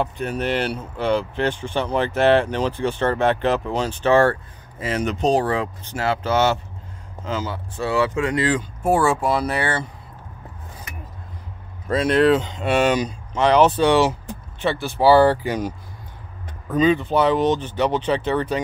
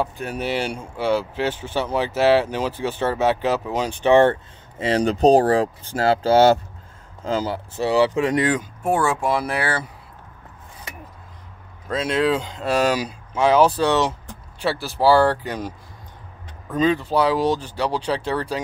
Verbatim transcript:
and then uh, fished or something like that, and then went to go start it back up, it wouldn't start, and the pull rope snapped off. Um, so I put a new pull rope on there, brand new. Um, I also checked the spark and removed the flywheel, just double checked everything